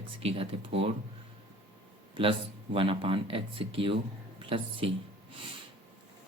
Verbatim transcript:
X की घात है four plus one upon x Q plus सी।